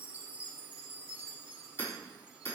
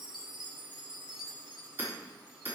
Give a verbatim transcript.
(no speech)